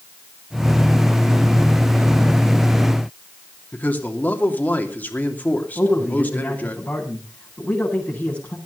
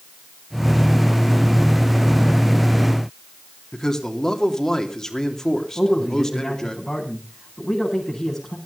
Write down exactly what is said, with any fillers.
Because the love of life is reinforced. Overly most energized the bargain, but we don't think that he has